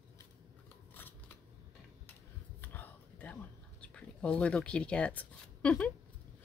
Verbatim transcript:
Oh, look at that one. It's pretty. Oh, little kitty cats.